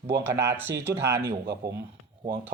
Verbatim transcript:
บ่วงขนาด สี่จุดห้า นิ้วครับผมห่วง